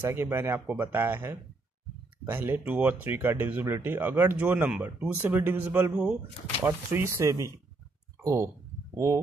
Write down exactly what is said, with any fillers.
जैसा कि मैंने आपको बताया है पहले टू और थ्री का डिविजिबिलिटी, अगर जो नंबर टू से भी डिविजिबल हो और थ्री से भी हो वो